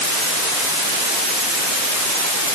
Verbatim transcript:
(no speech)